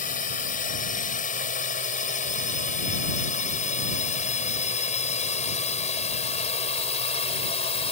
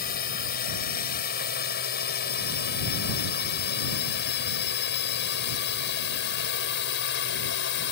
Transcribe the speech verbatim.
(no speech)